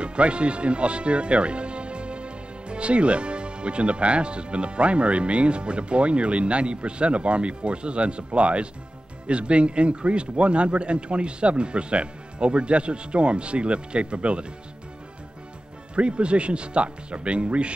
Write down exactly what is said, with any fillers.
crises in austere areas. Sealift, which in the past has been the primary means for deploying nearly ninety percent of Army forces and supplies, is being increased one hundred twenty-seven percent over Desert Storm sealift capabilities. Pre-positioned stocks are being reshaped